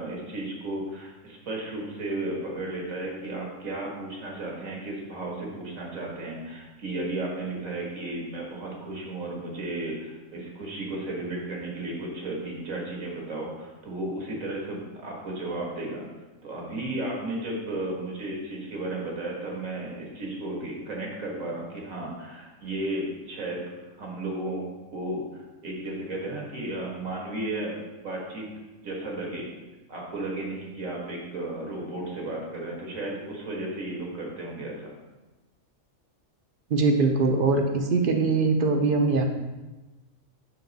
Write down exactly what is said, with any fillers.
इस चीज़ को स्पष्ट रूप से पकड़ लेता है कि आप क्या पूछना चाहते हैं, किस भाव से पूछना चाहते हैं। कि यदि आपने लिखा है कि मैं बहुत खुश हूँ और मुझे इस खुशी को सेलिब्रेट करने के लिए कुछ तीन चार चीज़ें बताओ, तो वो उसी तरह से आपको जवाब देगा। तो अभी आपने जब मुझे इस चीज़ के बारे में बताया तब मैं इस चीज़ को कनेक्ट कर पा रहा हूँ कि हाँ, ये शायद हम लोगों को एक जैसे कहते हैं ना कि मानवीय बातचीत जैसा लगे, आपको लगे नहीं कि आप एक रोबोट से बात कर रहे हैं। तो शायद उस वजह से ये लोग करते होंगे ऐसा। जी, बिल्कुल। और इसी के लिए ही तो अभी हम या